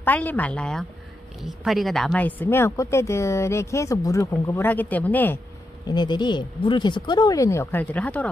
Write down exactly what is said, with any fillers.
빨리 말라요. 이파리가 남아있으면 꽃대들에 계속 물을 공급을 하기 때문에 얘네들이 물을 계속 끌어올리는 역할들을 하더라고요.